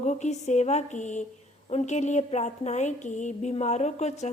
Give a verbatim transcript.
लोगों की सेवा की, उनके लिए प्रार्थनाएं की, बीमारों को